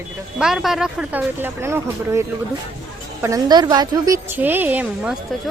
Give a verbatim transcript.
બાર બાર રખડતા હોય એટલે આપણે ન ખબર હોય એટલું બધું, પણ અંદર બાજુ બી છે એમ મસ્ત. જો